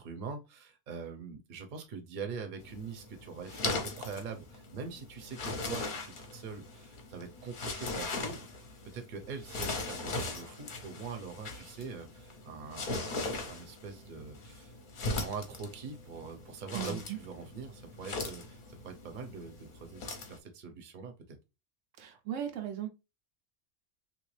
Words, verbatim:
humain, hem, je pense que d'y aller avec une liste que tu auras établie au préalable, même si tu sais que toi, si tu es toute seule, ça va être compliqué de la suivre, peut-être qu'elle, si elle se le fou, au moins elle aura, tu sais, heu, un un espèce de prends un croquis pour, heu, pour savoir là où tu veux en venir. Ça pourrait être, heu, ça pourrait être pas mal de de creuser vers cette solution-là, peut-être. Ouais, tu as raison.